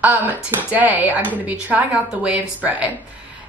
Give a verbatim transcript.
Um, today I'm going to be trying out the Wave Spray.